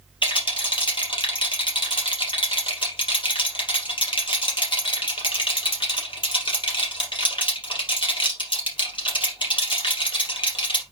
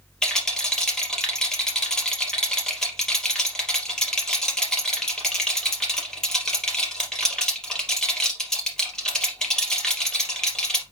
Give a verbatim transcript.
(no speech)